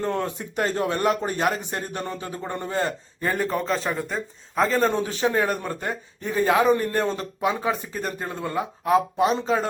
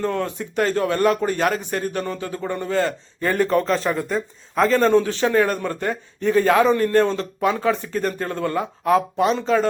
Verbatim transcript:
ಸಿಗ್ತಾ ಇದೆಯೋ ಅವೆಲ್ಲ ಕೂಡ ಯಾರಿಗೆ ಸೇರಿದ್ದು ಅನ್ನುವಂಥದ್ದು ಕೂಡ ಹೇಳಲಿಕ್ಕೆ ಅವಕಾಶ ಆಗುತ್ತೆ. ಹಾಗೆ ನಾನು ಒಂದು ವಿಷಯನ ಹೇಳೋದು ಮರೆತೆ, ಈಗ ಯಾರೋ ನಿನ್ನೆ ಒಂದು ಪಾನ್ ಕಾರ್ಡ್ ಸಿಕ್ಕಿದೆ ಅಂತ ಹೇಳಿದ್ವಲ್ಲ, ಆ ಪಾನ್ ಕಾರ್ಡ್